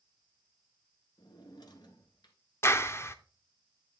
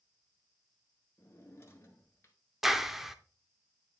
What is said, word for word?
(no speech)